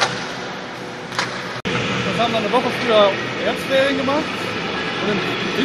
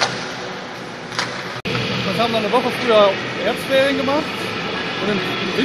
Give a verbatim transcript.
Das haben wir eine Woche früher Erstferien gemacht. Und